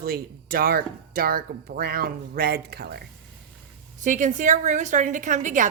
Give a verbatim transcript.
dark, dark brown red color. So you can see our room is starting to come together.